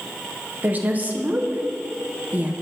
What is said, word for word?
There's no smoke? Yeah.